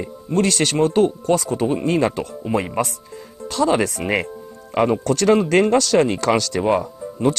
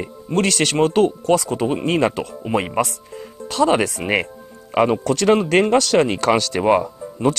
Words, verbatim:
無理してしまうと壊すことになると思います。ただですね、あの、こちらの電ガッシャーに関しては、後